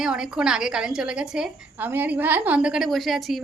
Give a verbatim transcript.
অনেকক্ষণ আগে কারেন্ট চলে গেছে, আমি আর ইভান অন্ধকারে বসে আছি।